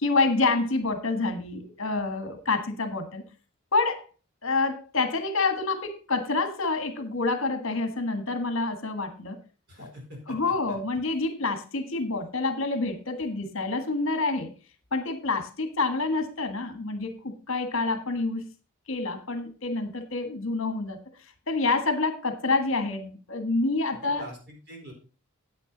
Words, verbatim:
किंवा एक जॅमची बॉटल झाली, अ, काचेचा बॉटल. पण अ, त्याच्याने काय होतं ना, आपण कचराच एक गोळा करत आहे, असं नंतर मला असं वाटलं. हो, म्हणजे जी प्लास्टिकची बॉटल आपल्याला भेटतं, ते दिसायला सुंदर आहे. पण ते प्लास्टिक चांगलं नसतं ना, म्हणजे खूप काही काळ आपण यूज केला, पण ते नंतर ते जुनं होऊन जातं. तर या सगळ्या कचरा जी आहे, अ, मी ती आता प्लास्टिकची एक